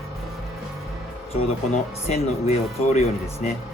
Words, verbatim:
ちょうどこの線の上を通るようにですね、